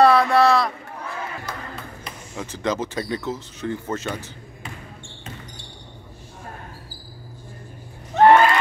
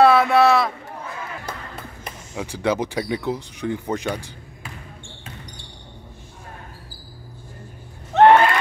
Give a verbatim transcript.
That's a double technical, shooting four shots.